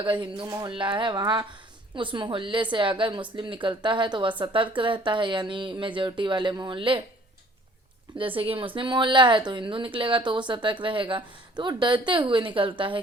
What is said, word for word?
अगर हिंदू मोहल्ला है वहाँ उस मोहल्ले से अगर मुस्लिम निकलता है तो वह सतर्क रहता है, यानी मेजॉरिटी वाले मोहल्ले, जैसे कि मुस्लिम मोहल्ला है तो हिंदू निकलेगा तो वो सतर्क रहेगा, तो वो डरते हुए निकलता है